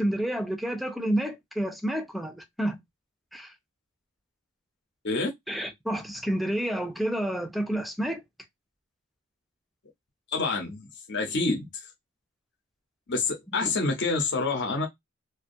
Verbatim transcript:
اسكندريه قبل كده تاكل هناك اسماك ولا لا؟ ايه؟ رحت اسكندريه او كده تاكل اسماك؟ طبعا اكيد. بس احسن مكان الصراحه انا